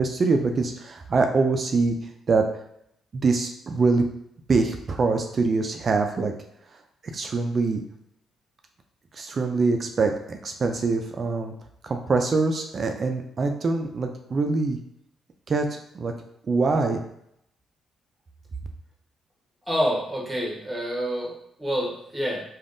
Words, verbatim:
studio, because I always see that these really big pro studios have like extremely extremely expect expensive um, compressors, and, and I don't like really get like why. Oh, okay. Uh, well, yeah.